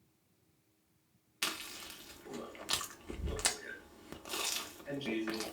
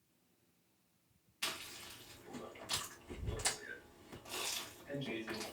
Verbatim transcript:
And cheesy.